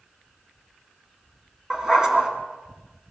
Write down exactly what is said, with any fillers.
(no speech)